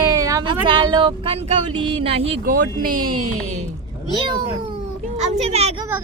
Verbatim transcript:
आम्ही चाललो कणकवली नाही गोठणे. आमचे बॅग बघा.